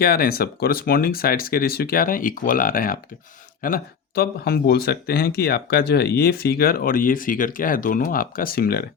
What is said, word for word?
क्या आ रहे हैं सब, कॉरस्पॉन्डिंग साइड्स के रेशियो क्या आ रहे हैं, इक्वल आ रहे हैं आपके, है ना। तो अब हम बोल सकते हैं कि आपका जो है ये फिगर और ये फिगर क्या है, दोनों आपका सिमिलर है।